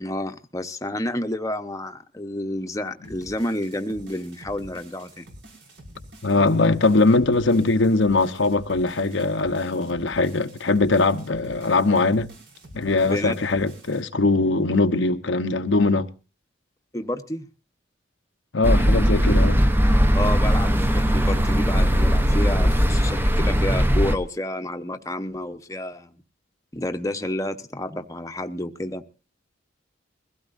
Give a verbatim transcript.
اه بس هنعمل ايه بقى مع الز... الزمن الجميل بنحاول نرجعه تاني. آه والله. طب لما انت مثلا بتيجي تنزل مع اصحابك ولا حاجة على القهوة ولا حاجة، بتحب تلعب آه، العاب معينة؟ يعني مثلا في حاجات سكرو مونوبولي والكلام ده، دومينو. في البارتي. اه حاجات زي كده اه. اه بلعب حاجات في البارتي دي بقى، بنلعب فيها تخصصات كده، فيها كورة وفيها معلومات عامة وفيها دردشة اللي هي تتعرف على حد وكده.